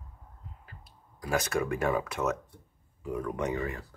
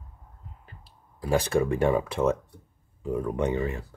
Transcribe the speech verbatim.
And that's going to be done up till it, it'll bring her in.